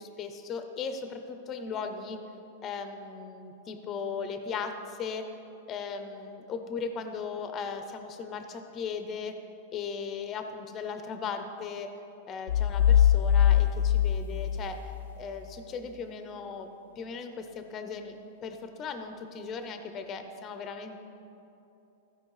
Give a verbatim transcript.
spesso e soprattutto in luoghi, ehm, tipo le piazze, ehm, oppure quando, ehm, siamo sul marciapiede e appunto dall'altra parte, ehm, c'è una persona e che ci vede, cioè, ehm, succede più o meno più o meno in queste occasioni. Per fortuna non tutti i giorni, anche perché siamo veramen